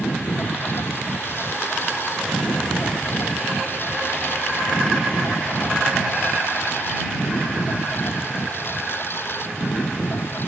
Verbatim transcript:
(no speech)